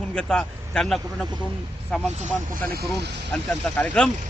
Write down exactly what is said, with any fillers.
घेता त्यांना कुठं ना कुठून सामान सुमान कुठाने करून आणि त्यांचा कार्यक्रम